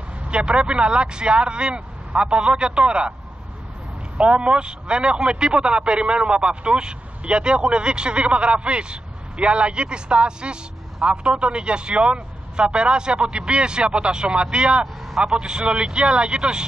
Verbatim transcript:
και πρέπει να αλλάξει άρδιν από εδώ και τώρα. Όμως δεν έχουμε τίποτα να περιμένουμε από αυτούς, γιατί έχουν δείξει δείγμα γραφής. Η αλλαγή της τάσης αυτών των ηγεσιών θα περάσει από την πίεση από τα σωματεία, από τη συνολική αλλαγή των